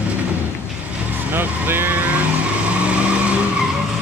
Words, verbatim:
Smoke clear.